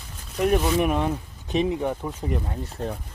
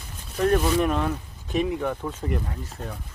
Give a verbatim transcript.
떨려보면은 개미가 돌 속에 많이 있어요.